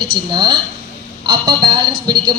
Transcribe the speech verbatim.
அப்ப பேலன்ஸ் பிடிக்க